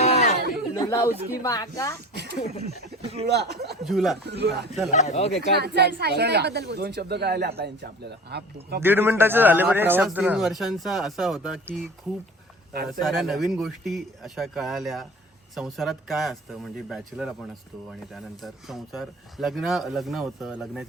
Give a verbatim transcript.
लुला उसकी माँ का लुला झुला चला ओके दोन शब्द कळाले आता यांचे आपल्याला दीड मिनिटाचे झाले बरे तीन वर्षांचा असा होता की खूप साऱ्या नवीन गोष्टी अशा कळाल्या. संसारात काय असतं म्हणजे बॅचलर आपण असतो आणि त्यानंतर संसार लग्न लग्न होतं लग्नाची